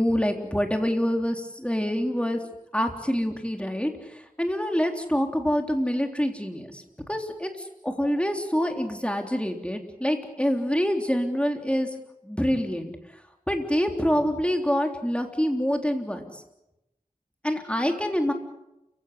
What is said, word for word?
like whatever you were saying was absolutely right. And you know, let's talk about the military genius because it's always so exaggerated. Like every general is brilliant, but they probably got lucky more than once. And I can imagine